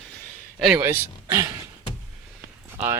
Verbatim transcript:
Anyways, I